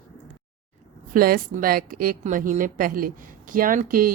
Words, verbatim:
flashback एक महीने पहले कियान के